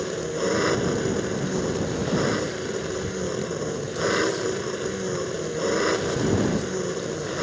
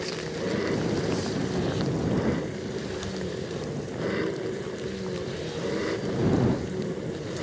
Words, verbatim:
(no speech)